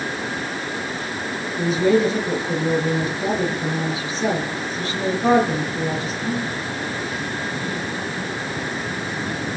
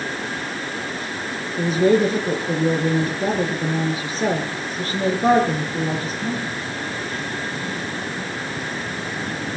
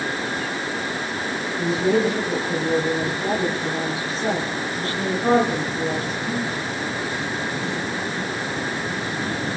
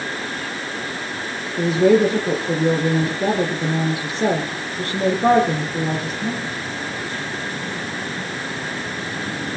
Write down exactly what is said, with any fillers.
It was very difficult for the old woman to gather the bananas herself, so she made a bargain with the eldest son.